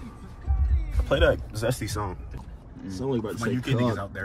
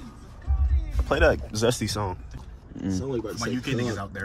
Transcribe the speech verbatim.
Play that Zesty song. Mm. Like my U K niggas out there.